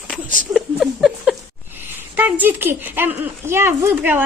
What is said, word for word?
Так, дітки, ем, я вибрала